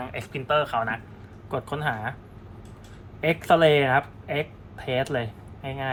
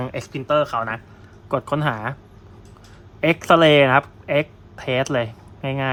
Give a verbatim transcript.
Explorer เขานะกดค้นหา X-ray นะครับ X test เลยง่ายๆ